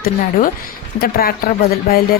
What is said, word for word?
చెప్తున్నాడు. ఇంకా ట్రాక్టర్ బదులు బయలుదేరి